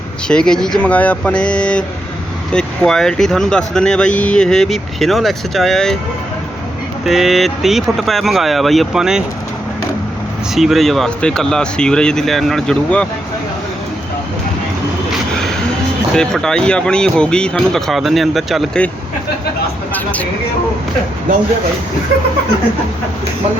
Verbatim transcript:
छे के जी च मंगाया ਆਪਾਂ ਨੇ ਤੇ ਕੁਆਲਿਟੀ ਤੁਹਾਨੂੰ ਦੱਸ ਦਿੰਦੇ ਆ ਬਾਈ। ਇਹ ਵੀ ਫਿਨੋਲੈਕਸ ਚ ਆਇਆ ਏ ਤੇ तीस ਫੁੱਟ ਪਾਇਪ ਮੰਗਾਇਆ ਬਾਈ ਆਪਾਂ ਨੇ ਸੀਵਰੇਜ ਵਾਸਤੇ। ਕੱਲਾ ਸੀਵਰੇਜ ਦੀ ਲਾਈਨ ਨਾਲ ਜੁੜੂਗਾ ਤੇ ਪਟਾਈ ਆਪਣੀ ਹੋ ਗਈ। ਤੁਹਾਨੂੰ ਦਿਖਾ ਦਿੰਦੇ ਅੰਦਰ ਚੱਲ ਕੇ।